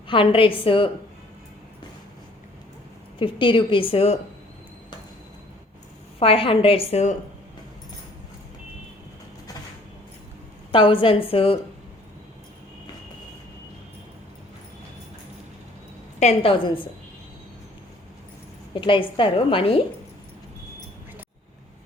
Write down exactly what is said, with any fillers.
Hundreds, fifty rupees, five hundreds, thousands, ten thousands ఇట్లా ఇస్తారు money.